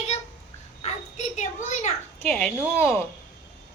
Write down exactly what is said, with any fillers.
কেন